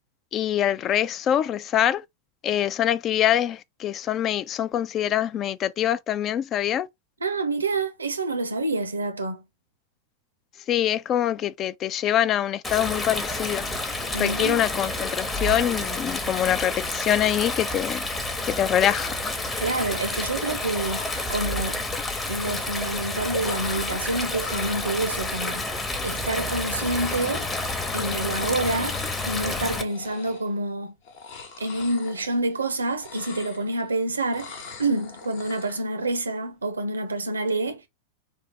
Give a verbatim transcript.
y el rezo, rezar, eh, son actividades que son, medi- son consideradas meditativas también, ¿sabías? Ah, mirá, eso no lo sabía, ese dato. Sí, es como que te, te llevan a un estado muy parecido. Requiere una concentración y, y como una repetición ahí que te, que te relaja. Claro, porque yo creo que como lo fundamental de la meditación es justamente eso, como estar consciente en el ahora y no estar pensando como en un millón de cosas y si te lo pones a pensar, cuando una persona reza o cuando una persona lee,